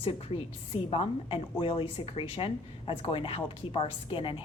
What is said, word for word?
secrete sebum, an oily secretion that's going to help keep our skin and